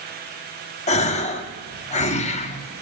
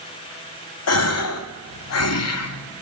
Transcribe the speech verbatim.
(no speech)